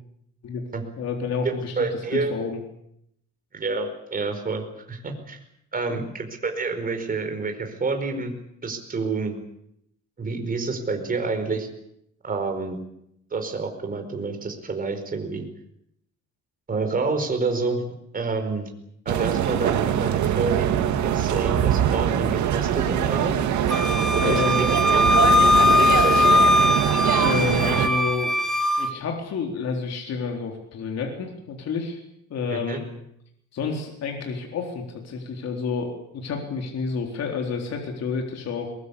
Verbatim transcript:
Ja, dann ja auch ein Gibt's bei bestimmtes Bild dir, vor Augen. ja, ja, voll. Ähm, gibt's bei dir irgendwelche, irgendwelche Vorlieben? Bist du, wie, wie ist es bei dir eigentlich? Ähm, Du hast ja auch gemeint, du möchtest vielleicht irgendwie mal raus oder so. Ähm, aber erstmal deine, deine Vorlieben, was, äh, was Frauen angeht, hast du denn eine? Oder ist das eher unabhängig von dir? Also, ich habe so, also ich stehe dann auf Brünetten natürlich. Mhm, Ähm, sonst eigentlich offen tatsächlich. Also ich habe mich nie so, fe- also es hätte theoretisch auch